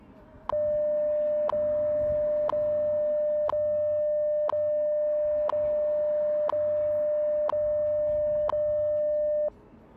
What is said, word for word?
(no speech)